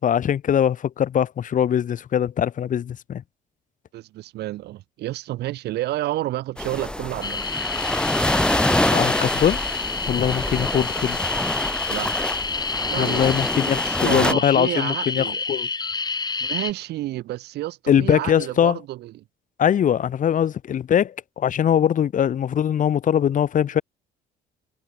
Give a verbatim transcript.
فعشان كده بفكر بقى في مشروع بيزنس وكده، انت عارف انا بيزنس مان. بزنس مان، اه يا اسطى ماشي، الاي اي عمره ما ياخد شغلك كله عامة. تصور، والله ممكن ياخد كله. لا. والله ممكن ياخد، والله في العظيم ممكن ياخد عقل. كله. ماشي بس يا اسطى في الباك يا عقل اسطى، برضه بي... ايوه انا فاهم قصدك، الباك وعشان هو برضو يبقى المفروض ان هو مطالب ان هو فاهم شويه